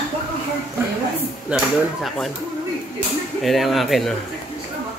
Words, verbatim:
Nandun sa kwan. Yan ang akin, no?